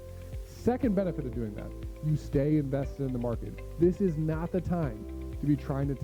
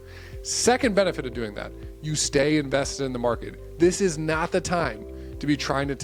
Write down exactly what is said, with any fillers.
Second benefit of doing that, you stay invested in the market. This is not the time to be trying to